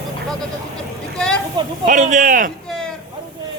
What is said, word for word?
હારું છે.